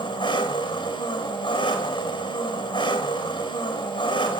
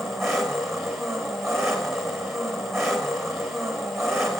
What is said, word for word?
(no speech)